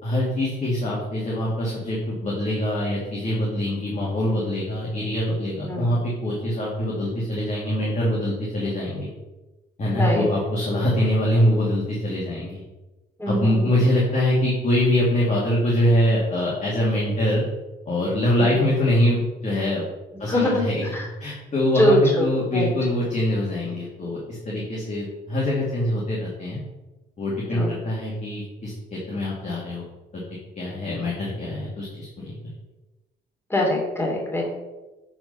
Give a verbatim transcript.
हर चीज़ के हिसाब से जब आपका सब्जेक्ट बदलेगा या चीज़ें बदलेंगी, माहौल बदलेगा, एरिया बदलेगा, तो वहाँ पे कोचेज़ आपके बदलते चले जाएँगे, मेंटर बदलते चले जाएँगे, है ना? जो राइट। आपको सलाह देने वाले हैं, वो बदलते चले जाएँगे। अब म हुँ, मुझे लगता है कि कोई भी अपने फ़ादर को जो है अ, एज़ अ मेंटर और लव लाइफ़ में तो नहीं जो है पसंद आ जाएगा। तो ट्रू, वहाँ पे ट्रू, तो बिल्कुल राइट, वो चेंज हो जाएँगे। तो इस तरीके से हर जगह चेंज होते रहते हैं। वो डिपेंड ट्रू। करता है कि किस क्षेत्र में आप जा रहे हो, सब्जेक्ट क्या है, मैटर क्या है, तो उस चीज़ को लेकर। Correct, correct, very